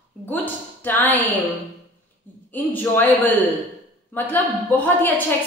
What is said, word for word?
good time, enjoyable मतलब बहुत ही अच्छा